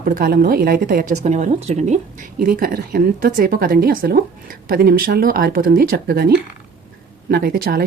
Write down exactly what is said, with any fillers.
అప్పుడు కాలంలో ఇలా అయితే తయారు చేసుకునేవారు. చూడండి, ఇది ఎంతసేపో కదండి, అసలు పది నిమిషాల్లో ఆరిపోతుంది చక్కగాని. నాకైతే చాలా